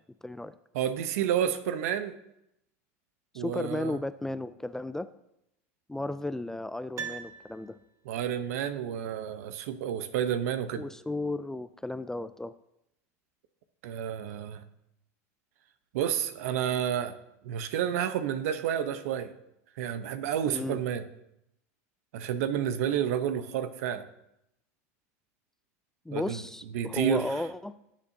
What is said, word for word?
انت ايه رايك؟ اه، دي سي اللي هو سوبرمان سوبرمان و وباتمان والكلام ده. مارفل آه، ايرون مان والكلام ده. وايرون مان وسوبر وسبايدر مان وكده. وثور والكلام دوت اه. آه، بص انا المشكله ان انا هاخد من ده شويه وده شويه، يعني بحب قوي امم سوبرمان عشان ده بالنسبه لي الرجل الخارق فعلا. راجل بص هو بيطير. اه